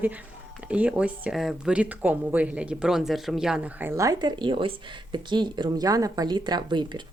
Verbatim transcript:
І ось в рідкому вигляді бронзер, рум'яна, хайлайтер і ось такий рум'яна палітра вибір.